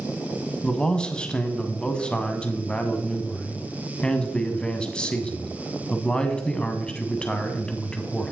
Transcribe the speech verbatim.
The loss sustained on both sides in the Battle of Newbury and the advanced season obliged the armies to retire into winter quarters.